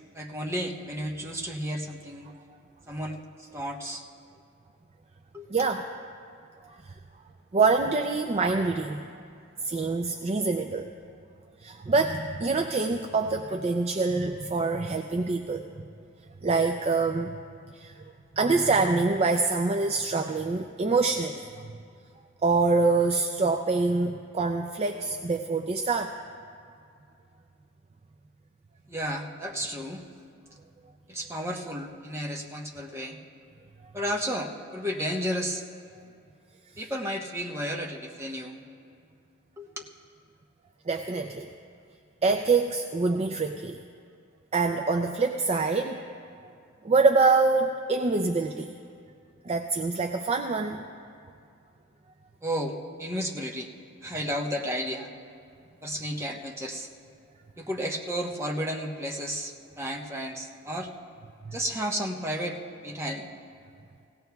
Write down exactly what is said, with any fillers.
Like only when you choose to hear something, someone's thoughts. Yeah, voluntary mind reading seems reasonable. But you know, think of the potential for helping people. Like um, understanding why someone is struggling emotionally or uh, stopping conflicts before they start. Yeah, that's true. It's powerful in a responsible way, but also could be dangerous. People might feel violated if they knew. Definitely. Ethics would be tricky. And on the flip side, what about invisibility? That seems like a fun one. Oh, invisibility. I love that idea. For sneaky adventures. You could explore forbidden places, prank friends, or just have some private me time.